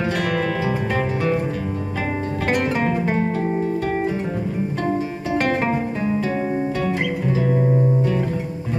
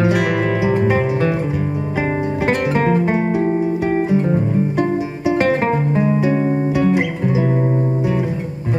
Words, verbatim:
(no speech)